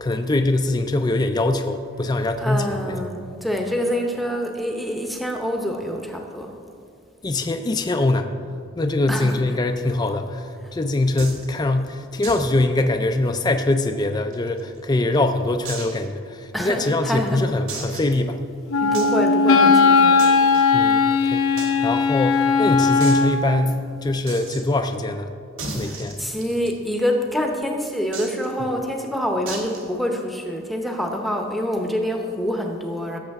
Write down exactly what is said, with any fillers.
可能对这个自行车会有点要求，不像人家通勤那种、呃。对，这个自行车一一一千欧左右，差不多。一千一千欧呢？那这个自行车应该是挺好的。这自行车看上听上去就应该感觉是那种赛车级别的，就是可以绕很多圈那种感觉。应该骑上去不是很很费力吧？不会，不会很轻松。嗯，然后那你骑自行车一般就是骑多少时间呢？每天？骑一个看天气，有的时候天气不好，我一般就不会出去。天气好的话，因为我们这边湖很多，然后